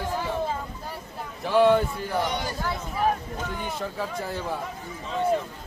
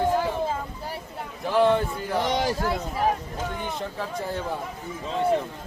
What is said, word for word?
জয় শ্রীরাম। মোদীজি সরকার চাই এবার।